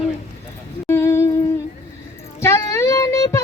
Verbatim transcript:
చల్లని